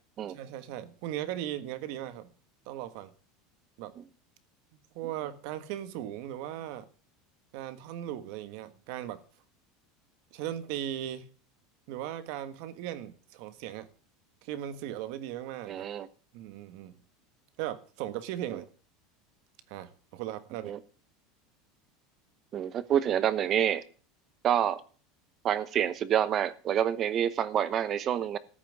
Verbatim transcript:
ใช่ใช่อืมใช่พวกเนื้อก็ดีเนื้อก็ดีมากครับต้องรอฟังแบบพวกการขึ้นสูงหรือว่าการท่อนลูปอะไรอย่างเงี้ยการแบบใช้ดนตรีหรือว่าการท่อนเอื้อนของเสียงอ่ะคือมันสื่ออารมณ์ได้ดีมากอืมๆอืมอืมอืมก็แบบสมกับชื่อเพลงเลยอืมอ่าขอบคุณแล้วครับอันดับหนึ่งอืมอืมถ้าพูดถึงอันดับหนึ่งนี่ก็ฟังเสียงสุดยอดมากแล้วก็เป็นเพลงที่ฟังบ่อยมากในช่วงหนึ่งนะ